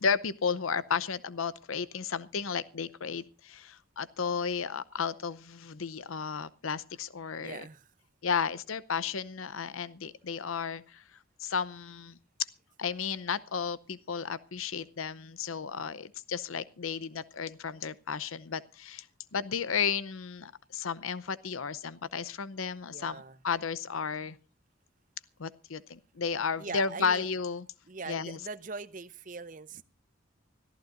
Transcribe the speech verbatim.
There are people who are passionate about creating something, like they create a toy uh, out of the uh, plastics, or Yeah. yeah, it's their passion, uh, and they, they are some, I mean, not all people appreciate them. So uh, it's just like they did not earn from their passion, but but they earn some empathy or sympathize from them. Some Yeah. others are, what do you think? They are Yeah, their I mean, value. yeah, the, Yes, the joy they feel in